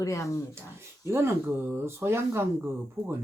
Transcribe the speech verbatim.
의뢰합니다. 이거는 그 소양강 그 부근